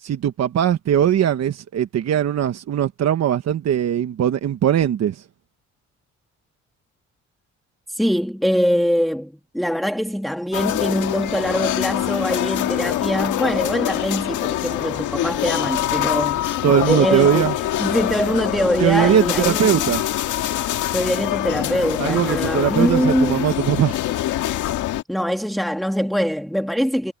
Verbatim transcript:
si tus papás te odian, es, eh, te quedan unos, unos traumas bastante impone- imponentes. Sí, eh, la verdad que sí, también tiene un costo a largo plazo ahí en terapia. Bueno, igual también sí, por ejemplo, tus papás te aman, Todo el pero mundo te tener, odia. si todo el mundo te Te odia, odiaría tu terapeuta. te odiaría tu terapeuta, A es no que tu verdad. terapeuta sea tu mamá o tu papá. No, eso ya no se puede. Me parece que